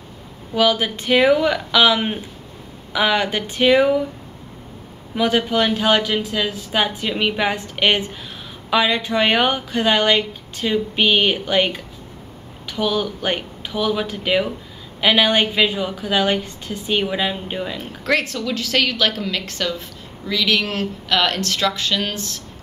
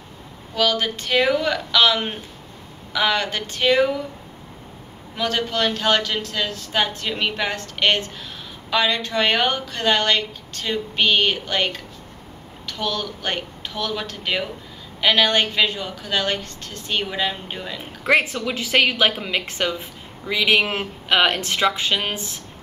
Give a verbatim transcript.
Well, the two, um, uh, the two multiple intelligences that suit me best is auditorial, because I like to be, like, told, like, told what to do. And I like visual, because I like to see what I'm doing. Great, so would you say you'd like a mix of reading uh, instructions